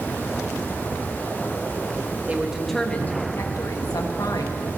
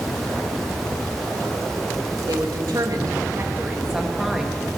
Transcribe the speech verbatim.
They were determined to protect her in some crime.